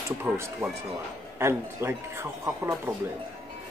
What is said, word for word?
to post once in a while. And like, ako na problem.